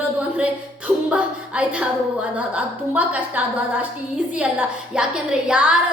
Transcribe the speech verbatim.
ಅಂದರೆ ತುಂಬ ಆಯ್ತಾ ಅದು ಅದು ಅದು ತುಂಬ ಕಷ್ಟ, ಅದು ಅದು ಅಷ್ಟು ಈಸಿ ಅಲ್ಲ. ಯಾಕೆಂದರೆ ಯಾರ